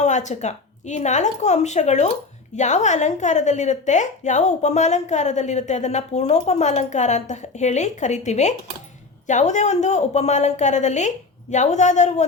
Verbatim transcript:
ವಾಚಕ. ಈ ನಾಲ್ಕು ಅಂಶಗಳು ಯಾವ ಅಲಂಕಾರದಲ್ಲಿರುತ್ತೆ, ಯಾವ ಉಪಮಾಲಂಕಾರದಲ್ಲಿರುತ್ತೆ ಅದನ್ನು ಪೂರ್ಣೋಪಮಾಲಂಕಾರ ಅಂತ ಹೇಳಿ ಕರಿತೀವಿ. ಯಾವುದೇ ಒಂದು ಉಪಮಾಲಂಕಾರದಲ್ಲಿ ಯಾವುದಾದರೂ